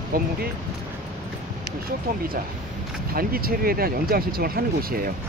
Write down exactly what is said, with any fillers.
건물이 쇼텀 비자 단기 체류에 대한 연장 신청을 하는 곳이에요.